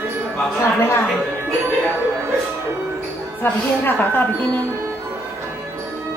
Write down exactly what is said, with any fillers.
สลับเลยค่ะสลับอีกทีค่ะขอสลับอีกทีนึง